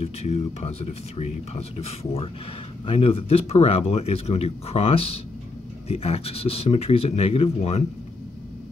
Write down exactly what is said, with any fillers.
two, positive three, positive four. I know that this parabola is going to cross the axis of symmetries at negative one,